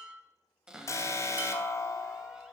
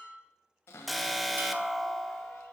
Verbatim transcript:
(no speech)